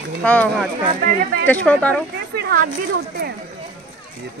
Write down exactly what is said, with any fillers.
हाँ हाथ पैर। चश्मा उतारो। फिर हाथ भी धोते हैं।